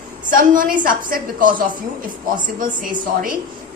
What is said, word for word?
Someone is upset because of you. If possible, say sorry.